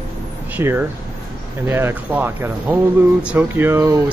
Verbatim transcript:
here, and they had a clock at a Honolulu, Tokyo,